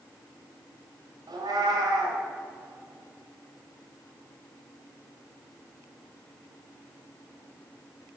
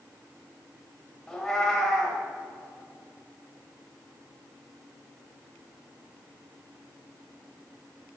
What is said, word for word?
(no speech)